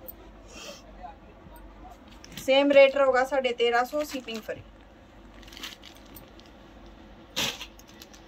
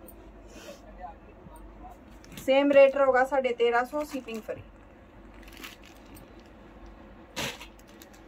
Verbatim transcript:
Same rate होगा साढ़े तेरह सौ शिपिंग फ्री।